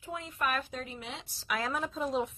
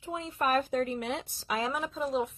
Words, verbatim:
twenty-five, thirty minutes. I am going to put a little